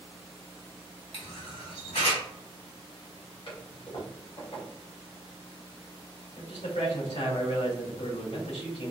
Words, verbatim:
Just a fraction of time, I realized that the bird would not the shoot team